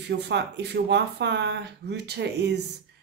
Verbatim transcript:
If your, if your Wi-Fi router is